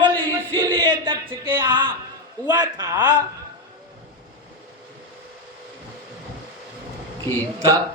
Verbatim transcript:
बोले इसीलिए दक्ष के यहाँ हुआ था कि